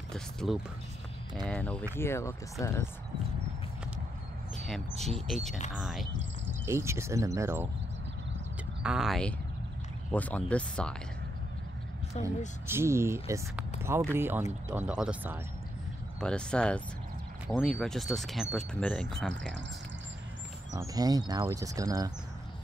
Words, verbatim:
just the loop. And over here, look, it says Camp G, H, and I. H is in the middle. I was on this side. So and G is probably on, on the other side. But it says only registered campers permitted in campgrounds. Okay, now we're just gonna